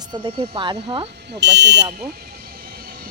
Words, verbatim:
রাস্তা দেখে পার হ, ওপাশে যাবো।